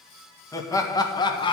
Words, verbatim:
(no speech)